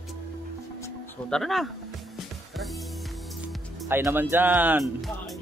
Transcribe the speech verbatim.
So tara na. Hi naman dyan.